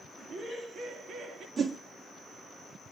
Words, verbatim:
(no speech)